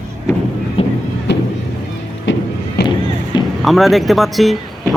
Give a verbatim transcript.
আমরা দেখতে পাচ্ছি